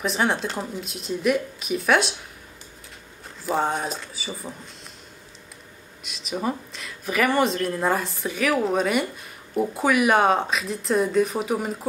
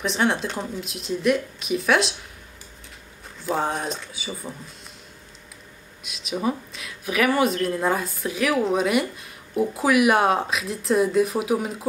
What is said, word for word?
بغيت غير نعطيكم اون بيتيت ايدي كيفاش. فوالا شوفوا شفتوهم فريمون زوينين راه صغيورين، وكل خديت دي فوتو من كل